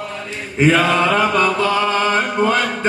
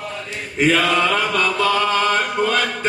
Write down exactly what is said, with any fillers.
يا رمضان